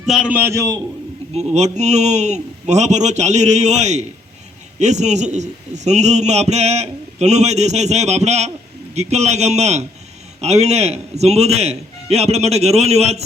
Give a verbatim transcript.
વિસ્તારમાં જો વોટનું મહાપર્વ ચાલી રહ્યું હોય એ સંદર્ભમાં આપણે કનુભાઈ દેસાઈ સાહેબ આપણા કિકલ્લા ગામમાં આવીને સંબોધે એ આપણા માટે ગર્વની વાત છે.